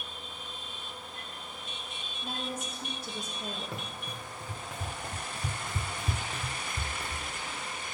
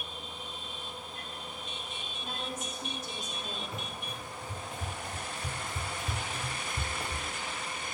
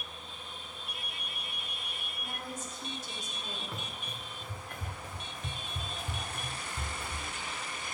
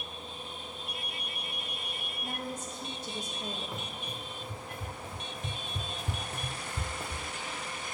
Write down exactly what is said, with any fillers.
Now there's a key to this portal.